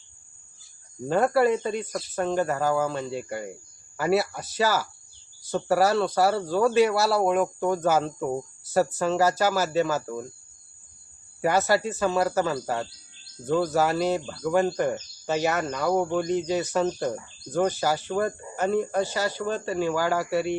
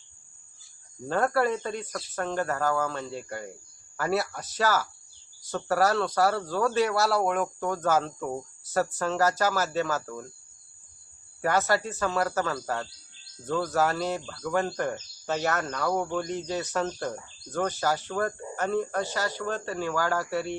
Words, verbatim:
न कळे तरी सत्संग धरावा म्हणजे कळे. आणि अशा सूत्रानुसार जो देवाला ओळखतो जाणतो सत्संगाच्या माध्यमातून, त्यासाठी समर्थ म्हणतात, जो जाणे भगवंत तया नाव बोली जे संत, जो शाश्वत आणि अशाश्वत निवाडा करी